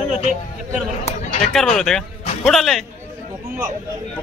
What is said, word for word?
Acre भर होते का कुठं आलंय?